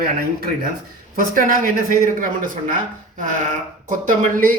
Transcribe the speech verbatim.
Ingredients. First நாங்கள் என்ன செய்திருக்கிறோம்னு சொன்னால் கொத்தமல்லி,